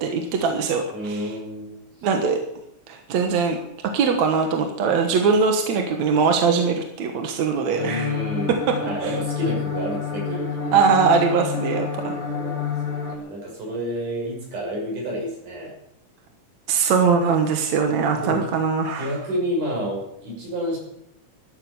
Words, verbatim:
て言ってたんですよ。なんで全然飽きるかなと思ったら自分の好きな曲に回し始めるっていうことするので好きな曲あるんですね。ああ、ありますね、やっぱ。なんかそれいつかライブ行けたらいいですね。そうなんですよね、当たるかな。逆にまあ一番